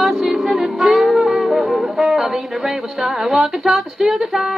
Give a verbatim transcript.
She's in it too. I'll be the rainbow star. I walk and talk and steal the time.